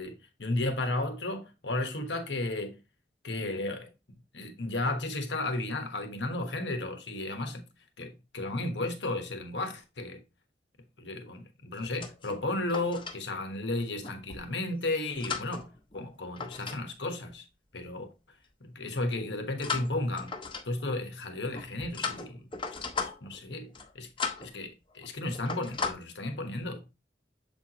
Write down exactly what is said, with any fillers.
de un día para otro, o resulta que, que eh, ya tienes que estar adivina- adivinando géneros y además que, que lo han impuesto ese lenguaje. Oye, hombre, no sé, proponlo, que se hagan leyes tranquilamente y bueno, como, como se hacen las cosas, pero que eso de que de repente te impongan todo esto de jaleo de géneros y no sé, es, es que, es que nos están poniendo, nos lo están imponiendo.